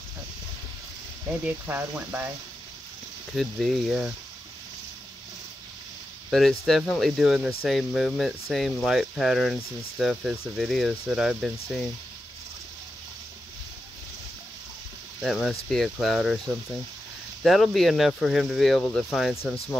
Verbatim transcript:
Maybe a cloud went by. Could be, yeah. But it's definitely doing the same movement, same light patterns and stuff as the videos that I've been seeing. That must be a cloud or something. That'll be enough for him to be able to find some small